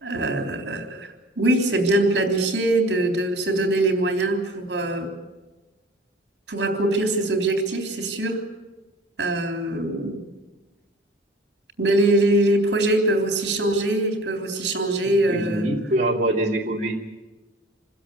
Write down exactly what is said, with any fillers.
Euh, oui, c'est bien de planifier, de, de se donner les moyens pour, euh, pour accomplir ses objectifs, c'est sûr. Euh, mais les, les- les projets ils peuvent aussi changer, ils peuvent aussi changer. Oui, euh, il peut y avoir des évolutions.